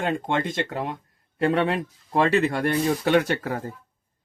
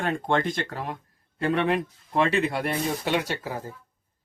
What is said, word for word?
And quality check कराऊंगा। Cameraman quality दिखा देंगे और कलर चेक करा दें।